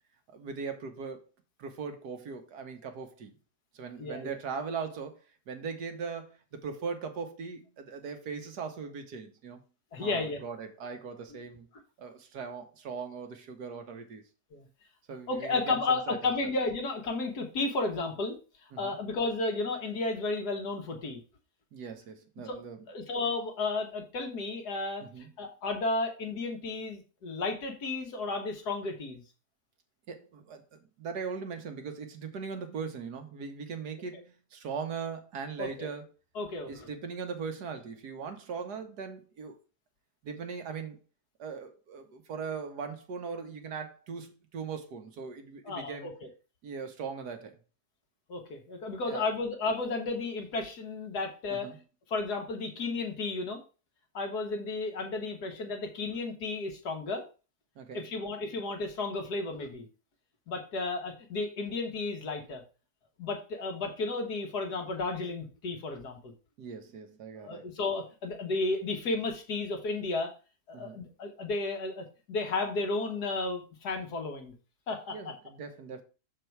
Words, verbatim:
with their prefer, preferred coffee, or, I mean cup of tea. So when when Yeah, they yeah. travel also, when they get the the preferred cup of tea, uh, th- their faces also will be changed. You know, Yeah, oh, yeah. got it. I got the same uh, strong, strong or the sugar, whatever it is. Yeah. So Okay, we, we uh, can com- sense uh, uh, that coming, instant. uh, you know, coming to tea, for example, uh, Hmm. because uh, you know India is very well known for tea. Yes, yes. The, So, the so uh, uh, tell me, uh, mhm. uh, are the Indian teas lighter teas or are they stronger teas? Yeah, uh, uh, that I already mentioned because it's depending on the person. You know, we, we can make it Okay, stronger and okay, lighter. okay, It's okay. depending on the personality. If you want stronger, then you depending. I mean, uh, uh, for a one spoon, or you can add two s- two more spoons. So it, it Ah, became okay. yeah stronger that time. Okay, okay, because I Yeah. was I was under the impression that, uh, Uh-huh. for example, the Kenyan tea, you know, I was in the under the impression that the Kenyan tea is stronger. If Okay. you want, if you want a stronger flavor, maybe, but uh, the Indian tea is lighter. But uh, but you know the, for example, Darjeeling tea, for example. Yes. Yes. I got Uh, it. so uh, the the the famous teas of India, uh, Hmm. uh, they uh, they have their own uh, fan following. Yes. Definitely.